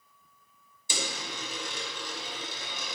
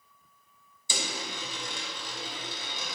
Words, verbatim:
(no speech)